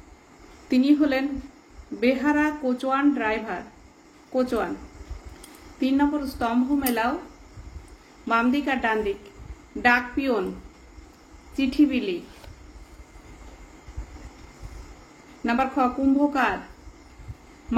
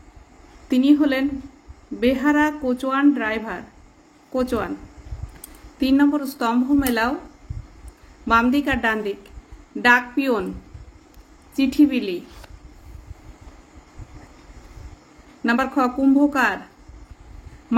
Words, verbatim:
তিনি হলেন বেহারা কোচওয়ান ড্রাইভার। কোচওয়ান। তিন নম্বর স্তম্ভ মেলাও, বাম দিক আর ডান দিক। ডাক পিয়ন, চিঠি বিলি। নাম্বার খ কুম্ভকার,